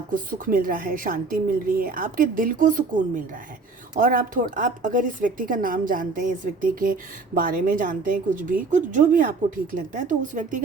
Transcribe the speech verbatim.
आपको सुख मिल रहा है, शांति मिल रही है, आपके दिल को सुकून मिल रहा है। और आप थोड़ा आप अगर इस व्यक्ति का नाम जानते हैं, इस व्यक्ति के बारे में जानते हैं, कुछ भी कुछ जो भी आपको ठीक लगता है, तो उस व्यक्ति